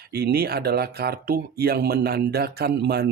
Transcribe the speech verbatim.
Ini adalah kartu yang menandakan manusia